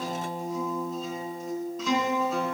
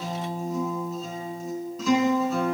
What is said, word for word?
(no speech)